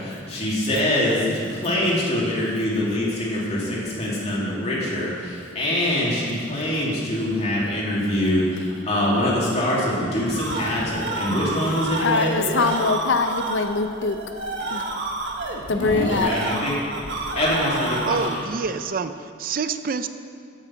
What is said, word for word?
She says, she claims to have interviewed the lead singer for Sixpence None the Richer, and she claims to have interviewed uh, one of the stars of the Dukes of Hazzard. And which one was it? Uh, it was Tom Lopez. He played Luke Duke, the brunette. Oh yes, um, Sixpence.